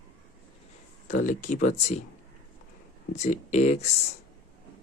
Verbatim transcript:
তাহলে কি পাচ্ছি যে x